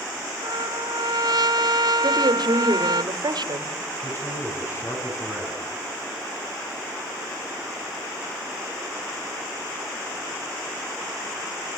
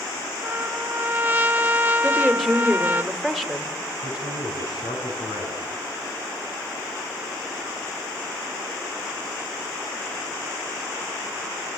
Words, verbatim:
He'll be a junior when I'm a freshman.